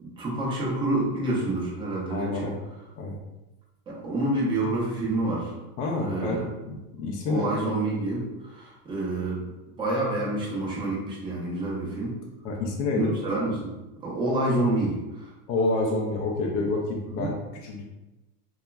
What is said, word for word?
Tupac Shakur'u biliyorsundur herhalde, rapçi. Anlamam. Evet. Ya, onun bir biyografi filmi var. Ha, Ee, ben ismi All Eyes neymiş? on Me diye. Ee, Bayağı beğenmiştim, hoşuma gitmişti yani, güzel bir film. Ha, ismi Bilmiyorum, neydi? sever misin? All Eyes on Me. All Eyes on Me. Okey, bir bakayım. Ben küçük